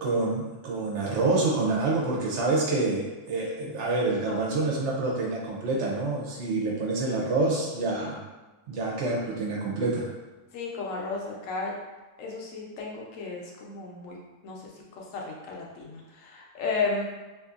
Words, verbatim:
con, con arroz o con algo, porque sabes que, eh, a ver, el garbanzo no es una proteína completa, ¿no? Si le pones el arroz, ya, ya queda proteína completa. Sí, con arroz acá, eso sí tengo que es como muy, no sé si Costa Rica latina. Em,